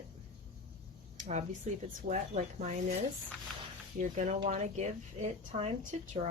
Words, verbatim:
Obviously, if it's wet like mine is, you're going to want to give it time to dry.